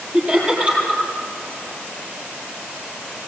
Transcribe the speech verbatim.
(no speech)